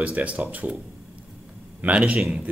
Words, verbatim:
Desktop tool. Managing